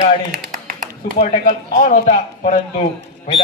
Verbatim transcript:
आणि super tackle on होता परंतु